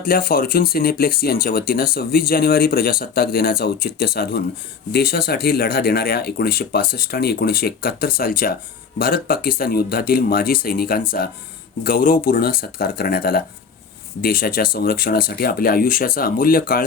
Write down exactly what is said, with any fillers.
पुण्यातल्या Fortune cineplex यांच्या वतीनं सव्वीस जानेवारी प्रजासत्ताक दिनाचा औचित्य साधून देशासाठी लढा देणाऱ्या एकोणीसशे पासष्ट आणि एकोणीसशे एकाहत्तर सालच्या भारत पाकिस्तान युद्धातील माजी सैनिकांचा गौरवपूर्ण सत्कार करण्यात आला। देशाच्या संरक्षणासाठी आपल्या आयुष्याचा अमूल्य काळ